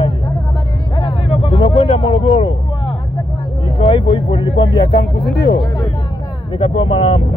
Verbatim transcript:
Tumekwenda Morogoro. Ikawa hivyo hivyo nilikwambia tangu, si ndio? Nikapewa mara